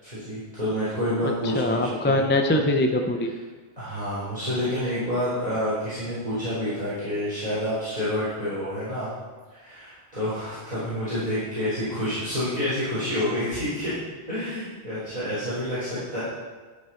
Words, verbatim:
Physique तो मेरे को एक बार अच्छा, पूछना भी आपका था। नेचुरल फिजिक है पूरी। हाँ, मुझसे लेकिन एक बार अ, किसी ने पूछा भी था कि शायद आप स्टेरॉइड पे हो, है ना? तो तभी मुझे देख के ऐसी खुशी सुन के ऐसी खुशी हो गई थी कि, कि अच्छा ऐसा भी लग सकता है।